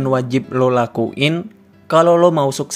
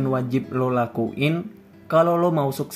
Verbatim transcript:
wajib lo lakuin kalau lo mau sukses